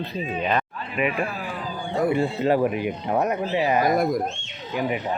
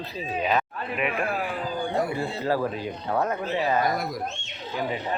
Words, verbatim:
Rate పిల్ల గొర్రె చెప్పినావా లేకుంటే ఏం రేటా?